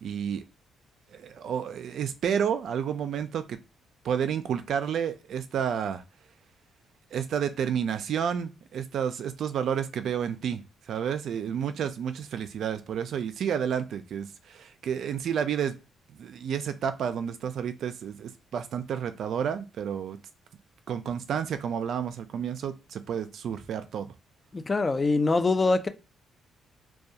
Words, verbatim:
Y eh, o- espero algún momento que poder inculcarle esta, esta determinación, estos, estos valores que veo en ti, ¿sabes? Eh, muchas, muchas felicidades por eso y sigue adelante, que es, que en sí la vida es, y esa etapa donde estás ahorita es, es, es bastante retadora, pero con constancia, como hablábamos al comienzo, se puede surfear todo. Y claro, y no dudo de que